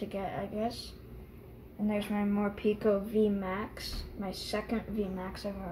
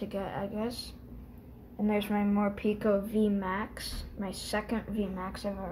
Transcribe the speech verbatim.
to get, I guess. And there's my Morpeko V Max, my second V Max I've ever